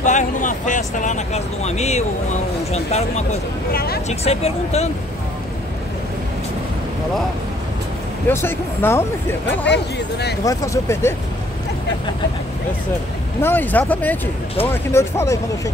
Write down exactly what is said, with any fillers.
Bairro numa festa lá na casa de um amigo, um, um jantar, alguma coisa. Tinha que sair perguntando. Olha lá. Eu sei que... Não, meu filho. Vai perdido, né? Tu vai fazer eu perder? É sério. Não, exatamente. Então é que eu te falei quando eu cheguei.